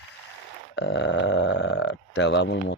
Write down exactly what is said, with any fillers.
uh, dawamul